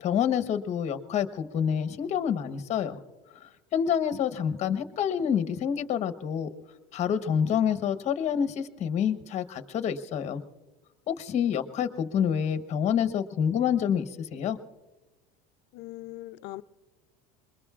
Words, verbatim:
병원에서도 역할 구분에 신경을 많이 써요. 현장에서 잠깐 헷갈리는 일이 생기더라도 바로 정정해서 처리하는 시스템이 잘 갖춰져 있어요. 혹시 역할 구분 외에 병원에서 궁금한 점이 있으세요? 음,